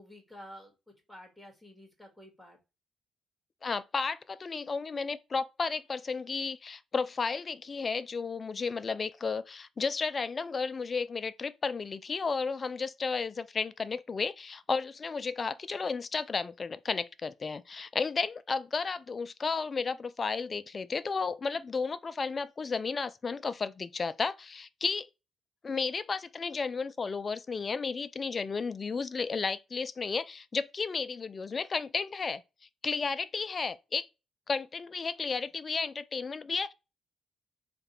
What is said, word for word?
Movie का कुछ part या सीरीज का कोई पार्ट? हाँ, पार्ट का तो नहीं कहूँगी, मैंने प्रॉपर एक पर्सन की प्रोफाइल देखी है जो मुझे मतलब एक जस्ट अ रैंडम गर्ल मुझे एक मेरे ट्रिप पर मिली थी और हम just as a friend connect हुए और उसने मुझे कहा कि चलो इंस्टाग्राम कनेक्ट करते हैं। एंड देन अगर आप उसका और मेरा प्रोफाइल देख लेते तो मतलब दोनों प्रोफाइल में आपको जमीन आसमान का फर्क दिख जाता कि मेरे पास इतने जेन्युइन फॉलोवर्स नहीं है, मेरी इतनी जेन्युइन व्यूज लाइक लिस्ट नहीं है, जबकि मेरी वीडियोस में कंटेंट है, क्लियरिटी है, एक कंटेंट भी है, क्लियरिटी भी है, एंटरटेनमेंट भी है,